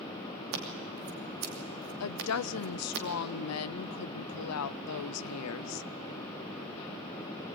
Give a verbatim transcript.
A dozen strong men couldn't pull out those hairs.